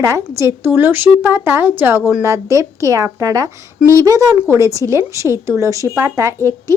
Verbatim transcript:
যে তুলসী পাতা জগন্নাথ দেবকে আপনারা নিবেদন করেছিলেন সেই তুলসী পাতা একটি